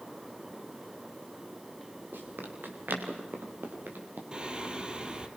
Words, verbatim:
(no speech)